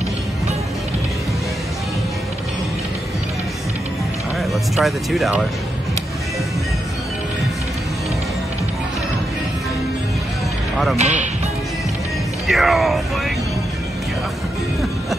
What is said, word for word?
Alright, let's try the two dollar. Auto move. Yeah, boy. Yeah.